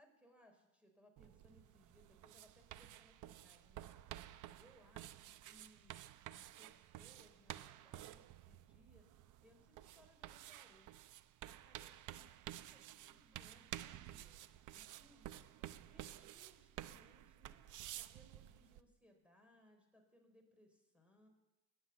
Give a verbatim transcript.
Sabe o que eu acho, tia? Eu estava pensando esses dias aqui, eu estava até conversando aqui em casa, né? Eu acho que pessoas na cidade, hoje em dia, eu não sei se fala de Caruaru, está tendo depressão,